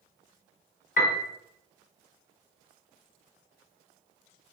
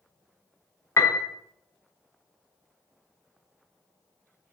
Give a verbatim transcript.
(no speech)